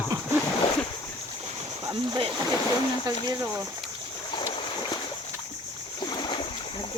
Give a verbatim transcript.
Paambay, kapit doon ng kaldero.